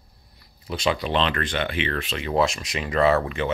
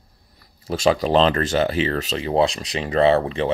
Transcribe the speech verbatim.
Looks like the laundry's out here, so your washing machine dryer would go